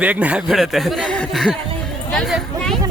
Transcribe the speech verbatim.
ಬೇಗನೆ ಆಗ್ಬಿಡತ್ತೆ.